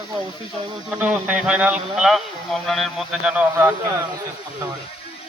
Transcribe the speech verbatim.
অবশ্যই চাইবো সেমিফাইনাল খেলা রমজানের মধ্যে যেন আমরা আজকে করতে পারি।